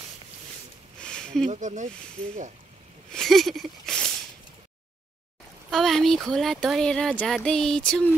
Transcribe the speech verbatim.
अब हामी खोला तरेर जाँदैछौँ।